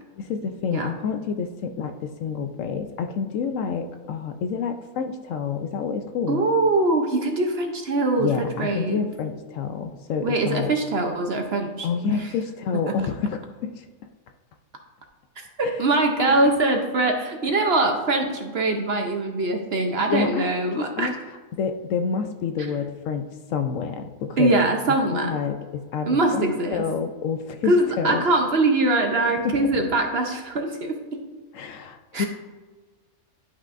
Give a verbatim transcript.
This is the thing. Yeah. I can't do the like the single braids. I can do like, uh, is it like French tail? Is that what it's called? Oh, you can do French tails. Yeah, French braid. I can do a French tail. So wait, is like... it a fish tail or is it a French? Oh yeah, fish tail. Oh my gosh. My girl said French. You know what? French braid might even be a thing. I don't yeah. know. But... There, there must be the word French somewhere. Because yeah, somewhere. Like, it's it must exist. Because I can't bully you right now in case it backlash onto me.